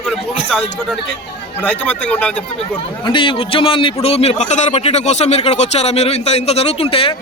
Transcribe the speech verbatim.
భూమి సాధించుకోవడానికి మన ఐకమత్యంగా ఉండాలని చెప్తే మేము కోరుకుంటున్నాం. అంటే ఈ ఉద్యమాన్ని ఇప్పుడు మీరు పక్కదారి పట్టడం కోసం మీరు ఇక్కడికి వచ్చారా? మీరు ఇంత ఇంత జరుగుతుంటే